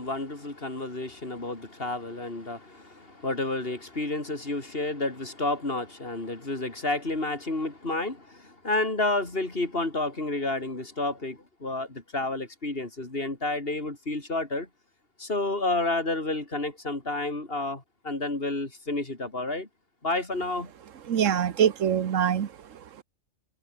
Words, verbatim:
Wonderful conversation about the travel and uh, whatever the experiences you shared, that was top notch and that was exactly matching with mine. And uh, we'll keep on talking regarding this topic, uh, the travel experiences. The entire day would feel shorter. So uh, rather, we'll connect some time uh, and then we'll finish it up. All right. Bye for now. Yeah, take care. Bye.